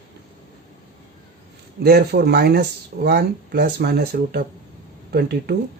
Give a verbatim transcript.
Therefore minus one plus minus root of twenty-two